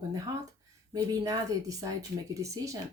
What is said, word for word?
on the heart, maybe now they decide to make a decision.